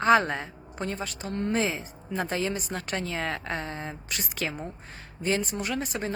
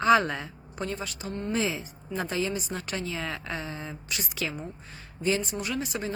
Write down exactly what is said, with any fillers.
ale ponieważ to my nadajemy znaczenie e, wszystkiemu, więc możemy sobie